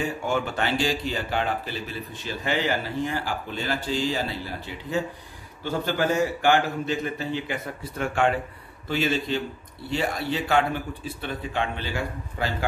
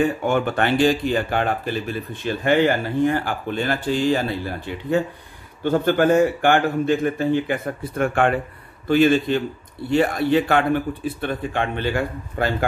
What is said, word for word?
और बताएंगे कि यह कार्ड आपके लिए बेनिफिशियल है या नहीं है, आपको लेना चाहिए या नहीं लेना चाहिए। ठीक है, तो सबसे पहले कार्ड हम देख लेते हैं ये कैसा किस तरह का कार्ड है। तो ये देखिए ये ये कार्ड में कुछ इस तरह के कार्ड मिलेगा, प्राइम कार्ड